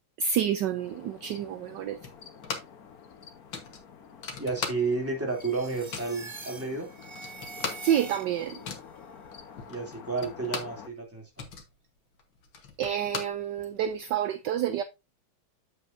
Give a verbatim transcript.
Sí, son muchísimo mejores. ¿Y así literatura universal has leído? Sí, también. ¿Y así cuál te llama así la atención? Em, de mis favoritos sería